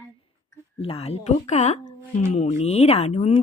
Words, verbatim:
লাল পোকা মনের আনন্দ